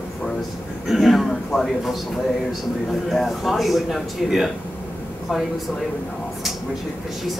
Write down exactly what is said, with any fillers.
for us, him or Claudia Beausoleil or somebody like that. Claudia would know too. Yeah. Claudia Beausoleil would know also. Which because she said.